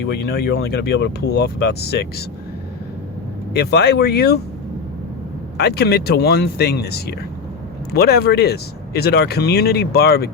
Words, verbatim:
where you know you're only going to be able to pull off about six. If I were you, I'd commit to one thing this year. Whatever it is. Is it our community barbecue?